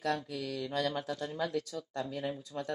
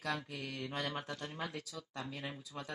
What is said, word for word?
que no haya maltrato animal. De hecho, también hay mucho maltrato